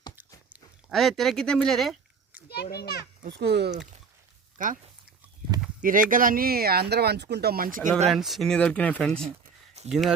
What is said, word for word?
अरे तेरे कितने मिले रे? उसको का ఈ రేగలని అందరూ వంచుకుంటాం మంచిగా. హలో ఫ్రెండ్స్, ఇన్ని దొరికినాయి ఫ్రెండ్స్. గిన్నె